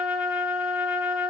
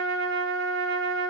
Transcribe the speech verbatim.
(no speech)